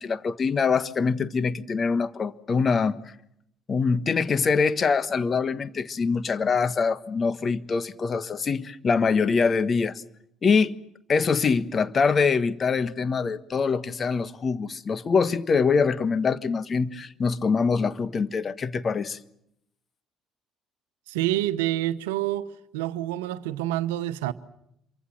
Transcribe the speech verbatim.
que la proteína básicamente tiene que tener una, una un, tiene que ser hecha saludablemente, sin mucha grasa, no fritos y cosas así, la mayoría de días. Y eso sí, tratar de evitar el tema de todo lo que sean los jugos. Los jugos sí te voy a recomendar que más bien nos comamos la fruta entera. ¿Qué te parece? Sí, de hecho, los jugos me los estoy tomando de sal.